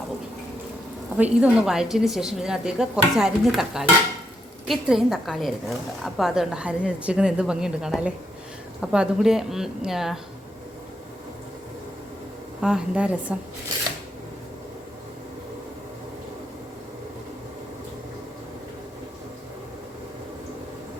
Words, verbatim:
ആവും. അപ്പോൾ ഇതൊന്ന് വഴറ്റിയതിന് ശേഷം ഇതിനകത്തേക്ക് കുറച്ച് അരിഞ്ഞ തക്കാളി, ഇത്രയും തക്കാളി അരിഞ്ഞതുണ്ട്. അപ്പോൾ അതുകൊണ്ട് അരിഞ്ഞ് വെച്ചിരിക്കുന്നത് എന്ത് ഭംഗിയുണ്ട് കാണാമല്ലേ. അപ്പോൾ അതും കൂടി ആ എന്താ രസം.